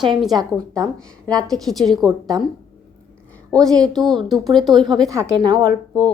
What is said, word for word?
আমি যা করতাম, রাতে খিচুড়ি করতাম। ও যেহেতু দুপুরে তো ওইভাবে থাকে না, অল্প